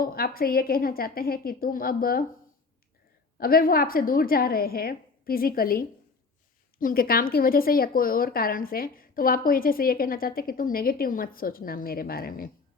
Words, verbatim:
तो आपसे ये कहना चाहते हैं कि तुम अब, अगर वो आपसे दूर जा रहे हैं फिजिकली उनके काम की वजह से या कोई और कारण से, तो वो आपको जैसे ये कहना चाहते हैं कि तुम नेगेटिव मत सोचना मेरे बारे में,